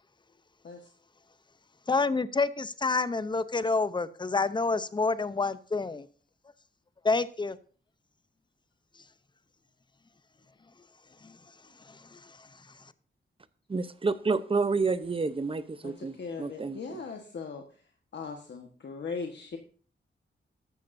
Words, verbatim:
Let's tell him to take his time and look it over, because I know it's more than one thing. Thank you. Miss Gl- Gl- Gloria, yeah, your mic is open. Okay, okay. Yeah, so awesome. Great shit.